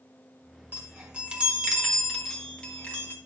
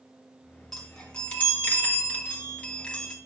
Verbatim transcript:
(no speech)